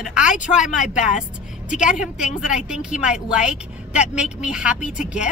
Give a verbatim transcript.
I try my best to get him things that I think he might like that make me happy to give.